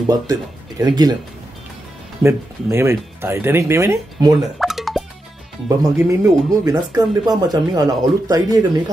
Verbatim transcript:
සුබත් වෙනවා. ඒ කියන්නේ ගිලෙනවා. මේ මේ මේ ටයිටැනික් නෙවෙයිනේ මොන. උඹ මගේ මේ ඔළුව වෙනස් කරන්න එපා මචං. මේ අලුත් අයිඩියා එක මේක